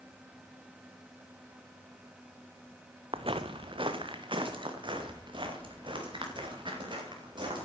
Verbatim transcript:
(no speech)